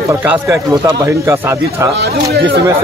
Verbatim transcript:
प्रकाश का इकलौता बहन का शादी था जिसमें